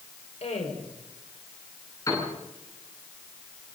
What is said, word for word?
A.